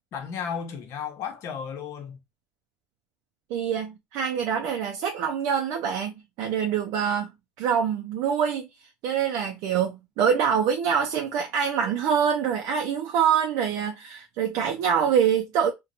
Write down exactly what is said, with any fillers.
đánh nhau chửi nhau quá trời luôn. Thì à, hai người đó đều là sát nông nhân đó bạn, là đều được ờ, rồng nuôi, cho nên là kiểu đối đầu với nhau xem coi ai mạnh hơn rồi ai yếu hơn rồi à, rồi cãi nhau vì tội